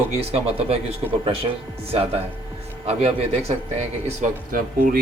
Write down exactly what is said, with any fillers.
क्योंकि इसका मतलब है कि उसके ऊपर प्रेशर ज़्यादा है। अभी आप ये देख सकते हैं कि इस वक्त पूरी